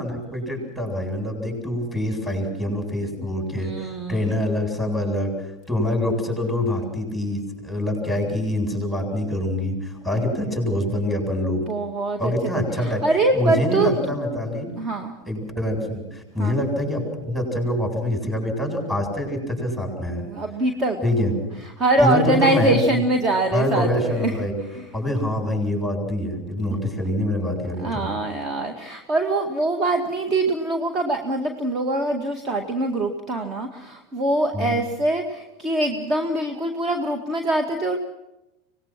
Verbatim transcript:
Unexpected था भाई। मतलब देख तू फेज फाइव की, हम लोग फेज फोर के, ट्रेनर अलग, सब अलग। तू हमारे ग्रुप से तो दूर भागती थी, मतलब क्या है कि इनसे तो बात नहीं करूंगी, और कितना अच्छा दोस्त बन गए अपन लोग, बहुत और कितना अच्छा था। अरे मुझे नहीं लगता मिताली, हाँ एक मुझे हाँ। लगता है कि अपने अच्छा ग्रुप ऑफिस में किसी का भी था जो आज तक इतने से साथ में है अभी तक, ठीक है, हर ऑर्गेनाइजेशन में जा रहे साथ। अबे हाँ भाई ये बात भी है, नोटिस करी नहीं मैंने बात यार। हाँ यार, और वो वो बात नहीं थी तुम लोगों का, मतलब तुम लोगों का जो स्टार्टिंग में ग्रुप था ना, वो ऐसे कि एकदम बिल्कुल पूरा ग्रुप में जाते थे और